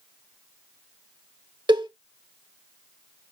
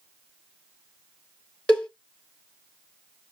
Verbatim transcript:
(no speech)